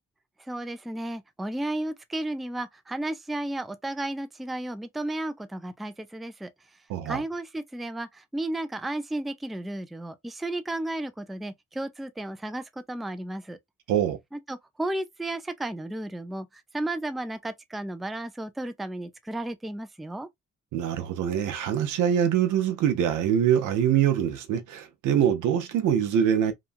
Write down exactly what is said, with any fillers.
そうですね。折り合いをつけるには、話し合いやお互いの違いを認め合うことが大切です。ほうほう。介護施設では、みんなが安心できるルールを一緒に考えることで共通点を探すこともあります。ほう。あと、法律や社会のルールも様々な価値観のバランスを取るために作られていますよ。なるほどね。話し合いやルール作りで歩みよ歩み寄るんですね。でも、どうしても譲れない